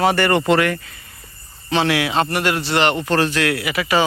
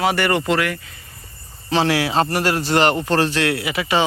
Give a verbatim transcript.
আমাদের উপরে মানে আপনাদের উপরে যে এটা একটা